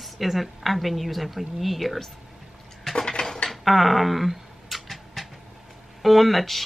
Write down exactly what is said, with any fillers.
this isn't, I've been using for years. Um, on the